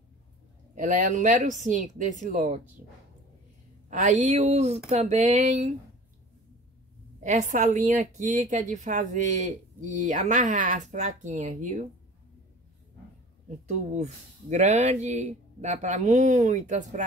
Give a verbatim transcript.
Ela é a número cinco desse lote. Aí uso também essa linha aqui, que é de fazer, de amarrar as plaquinhas, viu? Um tubo grande, dá para muitas